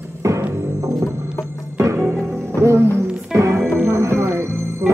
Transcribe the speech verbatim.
Oh, stop my heart.